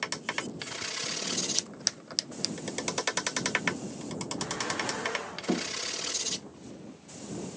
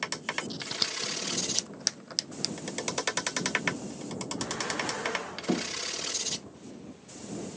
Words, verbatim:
(no speech)